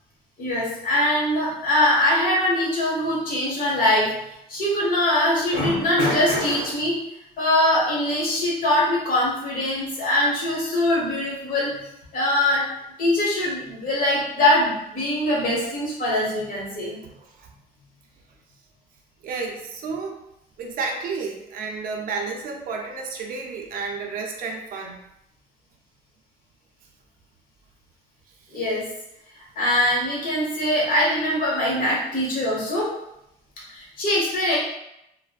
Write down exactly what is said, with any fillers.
Yes, and uh, I had a teacher who changed my life. She could not, she did not just teach me uh, English. She taught me confidence, and she was so beautiful. Uh, Teacher should be like that, being the best things for us, we can say. Yes, so exactly, and uh, balance is important as study and rest and fun. Yes, and we can say I remember my math teacher also. She explained